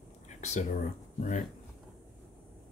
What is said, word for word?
et cetera, right?